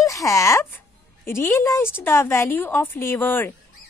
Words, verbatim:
to have realized the value of labor